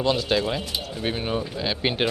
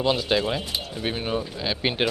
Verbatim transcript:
পঞ্চাশ টাকা করে বিভিন্ন প্রিন্টের